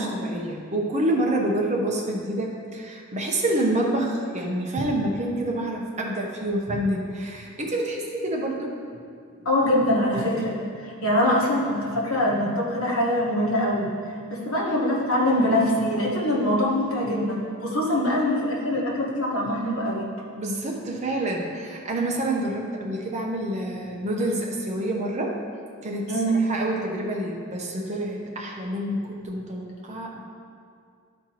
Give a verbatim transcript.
اجتماعية، وكل مرة باجرّب وصفة جديدة باحس إن المطبخ يعني فعلًا مكان كده باعرف أبدع فيه وأفنّن، أنتِ بتحسّي كده برضه؟ آه جدًا على فكرة، يعني أنا أصلًا كنت فاكرة إن الطبخ ده حاجة مملة أوي، بس بقى لمّا بدأت أتعلم بنفسي لقيت إن الموضوع ممتع جدًا، خصوصًا بقى لمّا في الآخر الأكلة تطلع طعمها حلو أوي. بالضبط فعلًا، أنا مثلًا جرّبت قبل كده أعمل noodles آسيوية مرّة، كانت إمم. الصراحة أول تجربة ليّا، بس طلعت أحلى مما كنت متوقعة.